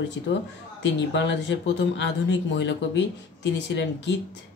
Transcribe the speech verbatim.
পরিচিত। তিনি বাংলাদেশের প্রথম আধুনিক মহিলা কবি। তিনি ছিলেন গীত